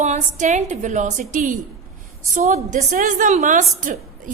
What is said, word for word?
constant velocity. So this is the must